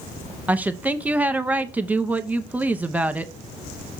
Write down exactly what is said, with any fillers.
I should think you had a right to do what you please about it.